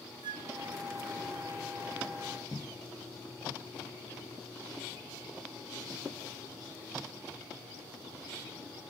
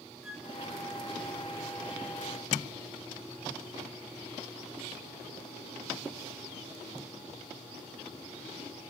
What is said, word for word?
(no speech)